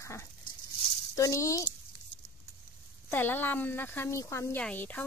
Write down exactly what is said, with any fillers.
ค่ะตัวนี้แต่ละลำนะคะมีความใหญ่เท่า